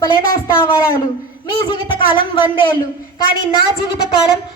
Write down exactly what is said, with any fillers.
చెప్పలేని స్థావరాలు. మీ జీవితకాలం వందేళ్ళు, కానీ నా జీవితకాలం